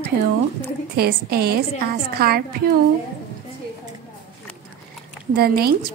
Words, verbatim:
This is a scarf. The next